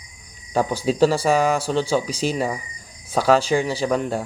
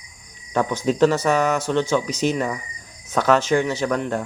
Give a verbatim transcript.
Tapos dito na sa sulod sa opisina, sa cashier na siya banda.